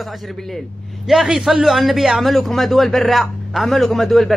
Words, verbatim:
عشر بالليل. يا اخي صلوا على النبي، اعملوا كما دول برا، اعملوا كما دول برا.